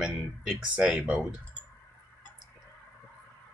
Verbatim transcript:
in X A mode.